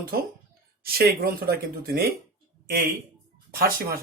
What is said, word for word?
গ্রন্থ, সেই গ্রন্থটা কিন্তু তিনি এই ফার্সি ভাষা